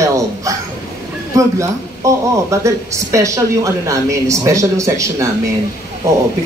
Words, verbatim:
Wag lang? Oo, but special yung ano namin, special yung section namin. Oo,